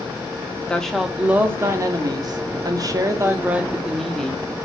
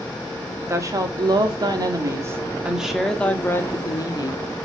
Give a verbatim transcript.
Thou shalt love thine enemies, and share thy bread with the needy.